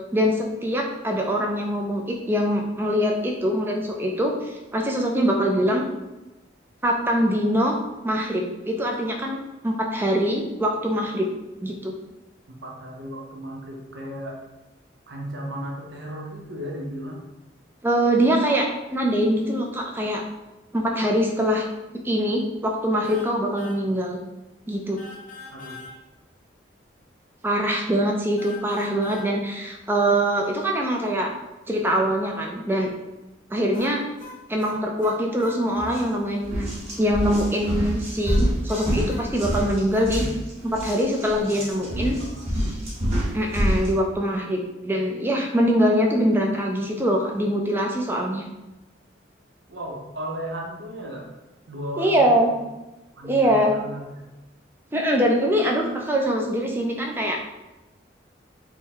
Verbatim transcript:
Dan setiap ada orang yang ngomong it, yang ngelihat itu, ngelihat sosok itu, pasti sosoknya bakal bilang patang dino maghrib. Itu artinya kan empat hari waktu maghrib gitu. Empat hari waktu maghrib, kayak ancaman atau teror gitu ya dibilang. Uh, dia kayak nadain gitu loh Kak, kayak empat hari setelah ini waktu maghrib kau bakal meninggal gitu. Parah banget sih itu, parah banget. Dan uh, itu kan emang kayak cerita awalnya kan, dan akhirnya emang terkuak gitu loh, semua orang yang nemuin yang nemuin si sosok itu pasti bakal meninggal di empat hari setelah dia nemuin mm -mm, di waktu maghrib. Dan ya meninggalnya tuh beneran tragis itu loh, dimutilasi soalnya. Wow, oleh hantunya dua orang. Iya, iya. Mm-mm, dan ini aduh kakak bisa sendiri sih, ini kan kayak